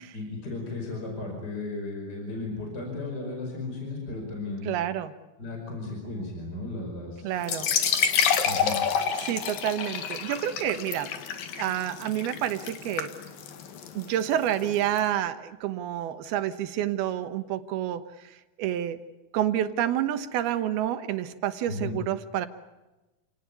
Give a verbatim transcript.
Y, y creo que esa es la parte de, de- de- de lo importante de hablar de las emociones, pero también Claro, la consecuencia, ¿no? La- las... claro. Ujú. Sí, totalmente. Yo creo que, mira, a a mí me parece que yo cerraría, eh, como, ¿sabes?, diciendo un poco, eh, convirtámonos cada uno en espacios Ujú. seguros para